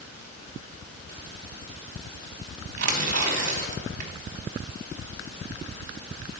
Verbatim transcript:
(no speech)